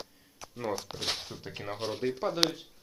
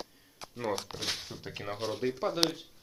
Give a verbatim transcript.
Ну, ось, тут такі нагороди і падають.